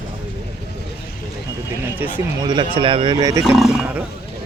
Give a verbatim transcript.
దీన్ని వచ్చేసి మూడు లక్షల యాభై వేలు అయితే చెప్తున్నారు.